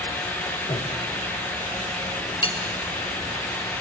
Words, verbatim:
(no speech)